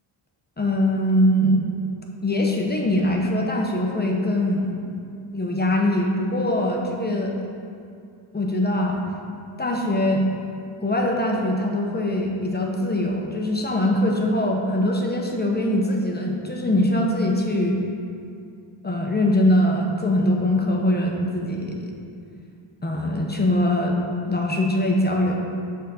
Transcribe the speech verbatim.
嗯，也许对你来说大学会更有压力，不过这个我觉得啊，大学国外的大学它都会比较自由，就是上完课之后，很多时间是留给你自己的，就是你需要自己去呃认真的做很多功课，或者你自己呃去和老师之类交流。